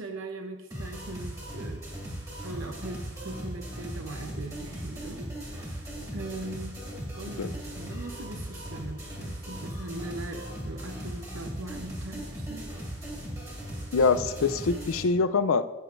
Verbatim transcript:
şeyler yemek isterseniz öyle aperatif seçenekleri de var diye düşünüyorum. Ee, nasıl bir süsleme düşünüyorsunuz? Neler aklınızda var bu tarz bir şey? Ya spesifik bir şey yok ama